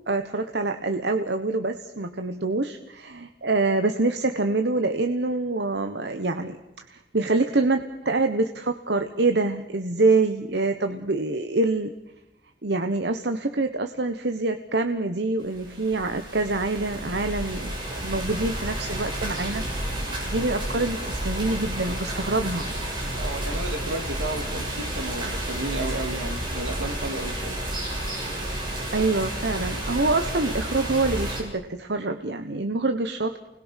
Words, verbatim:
آآ اتفرّجت على الأو أوّله بس ما كمّلتهوش، آآ بس نِفْسي أكمّله لإنه يعني بيخلّيك طول ما أنت قاعد بتفكّر إيه ده، إزاي، آآ طَب إيه ال يعني أصلًا فكرة أصلًا الفيزيا الكَم دي وإن في ع كذا عال عالم موجودين في نَفْس الوقت معانا، دي من الأفكار اللي بتستهويني جدًا وباستغربها. آه، كمان الإخراج بتاعه والتمثيل كانوا حلوين أوي، أوي يعني، من الأفلام الحلوة أوي بصراحة. أيوه فعلًا، هو أصلًا الإخراج هو اللي بيشدّك تتفرّج، يعني المُخرِج الشاطر